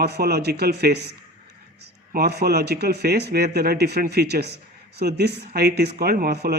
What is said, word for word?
morphological phase. Morphological phase where there are different features. So this height is called morphological